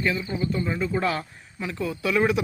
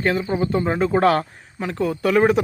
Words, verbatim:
కేంద్ర ప్రభుత్వం రెండు కూడా మనకు తొలి విడత